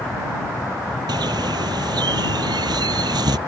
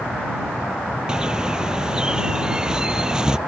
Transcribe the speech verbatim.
(no speech)